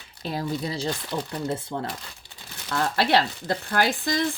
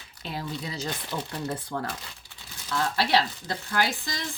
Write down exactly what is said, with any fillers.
and we're going to just open this one up. Uh, again, the prices